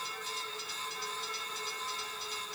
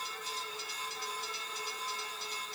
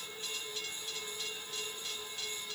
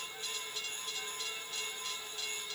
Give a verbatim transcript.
(no speech)